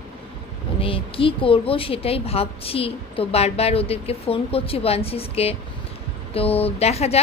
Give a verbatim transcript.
মানে কি করব সেটাই ভাবছি। তো বারবার ওদেরকে ফোন করছি ওয়ানসিসকে, তো দেখা যাক